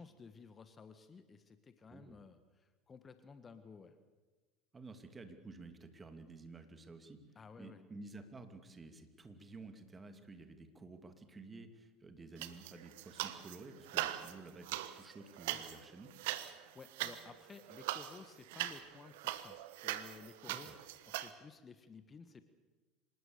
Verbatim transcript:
de vivre ça aussi, et c'était quand même euh, complètement dingo, ouais. Ah non, c'est clair, du coup, j'imagine que tu as pu ramener des images de ça aussi. Ah ouais, Mais ouais. mis à part donc ces, ces tourbillons, et cetera, est-ce qu'il y avait des coraux particuliers, euh, des animaux, enfin, des poissons colorés, parce que l'eau là-bas est plus chaude que vers chez nous. Ouais, alors après, les coraux, c'est pas le point qui ça. Les, les coraux, on fait plus les Philippines, c'est